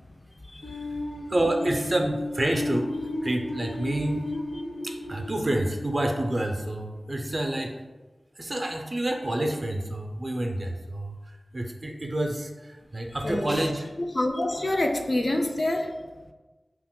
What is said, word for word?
Uh, it's a friends to treat like me, uh, two friends, two boys, two girls. So it's uh, like it's uh, actually we're college friends. So we went there. So it's it, it was like after college. How was your experience there?